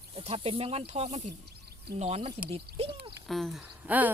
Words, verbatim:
ถ้าเป็นแมงวันทองมันถินนอนมันถิดิดปิ้งอ่าเออ